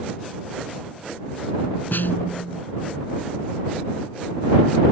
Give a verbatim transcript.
(no speech)